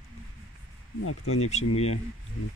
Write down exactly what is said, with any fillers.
A kto nie przyjmuje,